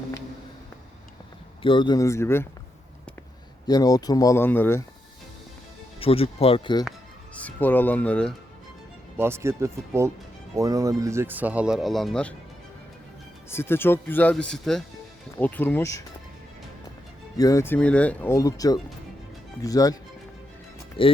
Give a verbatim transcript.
Gördüğünüz gibi yine oturma alanları, çocuk parkı, spor alanları, basket ve futbol oynanabilecek sahalar, alanlar. Site çok güzel bir site. Oturmuş. Yönetimiyle oldukça güzel.